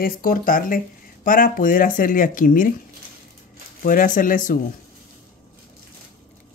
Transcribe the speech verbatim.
es cortarle para poder hacerle aquí, miren, poder hacerle su